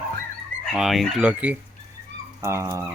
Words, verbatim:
మా ఇంట్లోకి